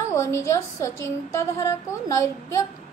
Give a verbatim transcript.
ଓ ନିଜସ୍ୱ ଚିନ୍ତାଧାରାକୁ ନୈର୍ବ୍ୟ